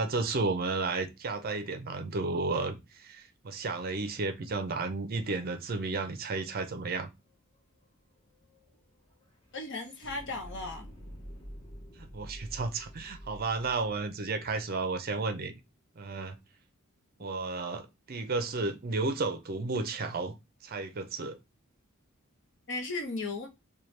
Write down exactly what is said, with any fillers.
那这次我们来加大一点难度，我我想了一些比较难一点的字谜，让你猜一猜怎么样？我全擦掌了。我去照猜，好吧，那我们直接开始吧。我先问你，呃，我第一个是牛走独木桥，猜一个字。哎，是牛